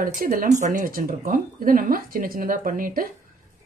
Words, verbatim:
வச்சு இதெல்லாம் பண்ணி வச்சுட்டு இருக்கோம். இதை நம்ம சின்ன சின்னதாக பண்ணிட்டு